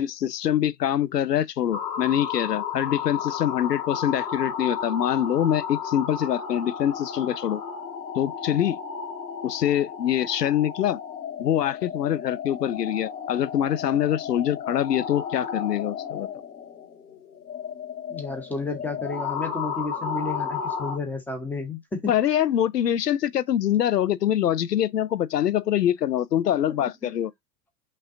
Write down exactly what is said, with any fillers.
System भी काम कर रहा है, छोड़ो, मैं नहीं कह रहा हर defence system hundred percent accurate नहीं होता। मान लो मैं एक सिंपल सी बात करूँ, डिफेंस सिस्टम का छोड़ो, तोप चली, उससे ये शेल निकला, वो आके तुम्हारे घर के ऊपर गिर गया, अगर तुम्हारे सामने अगर सोल्जर खड़ा भी है तो वो क्या कर लेगा उसका, बताओ यार। सोल्जर क्या करेगा, हमें तो मोटिवेशन मिलेगा ना कि सोल्जर है सामने। अरे यार मोटिवेशन से क्या तुम जिंदा रहोगे, तुम्हें लॉजिकली अपने आप को बचाने का पूरा ये करना होगा, तुम तो अलग बात कर रहे हो।